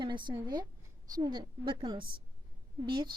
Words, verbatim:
demesin diye. Şimdi bakınız. bir